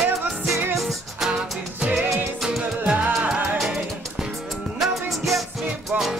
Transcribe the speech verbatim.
Ever since I've been chasing the light, nothing gets me wrong.